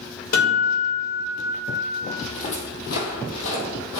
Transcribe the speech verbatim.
(no speech)